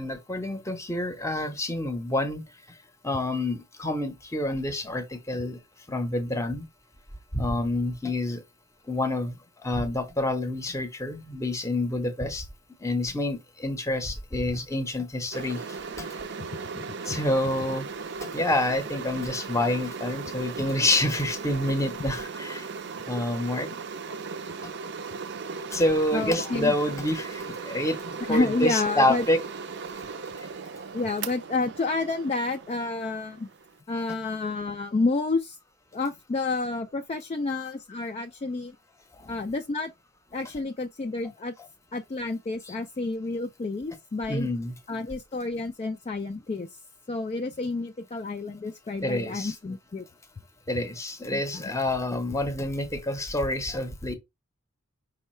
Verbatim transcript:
And according to here, I've seen one um, comment here on this article from Vedran. Um, he's one of uh, doctoral researcher based in Budapest, and his main interest is ancient history. So yeah, I think I'm just buying time so we can reach the fifteen minute na, uh, mark. So I guess Okay. that would be it for this Yeah, but topic. yeah, but uh, to add on that, uh, uh, most of the professionals are actually uh, does not actually considered at Atlantis as a real place by Mm, uh, historians and scientists. So it is a mythical island described it by is. ancient Greek. It is. It is um, one of the mythical stories of Blake.